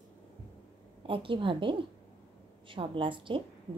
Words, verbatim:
একইভাবে সব লাস্টে